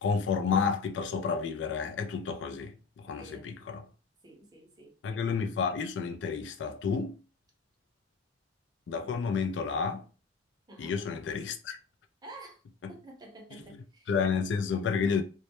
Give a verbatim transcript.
conformarti per sopravvivere, è tutto così quando sei Sì, piccolo. sì, sì, sì. Anche lui mi fa, io sono interista, tu da quel momento là, io Ah. sono interista. Cioè, nel senso, perché gli ho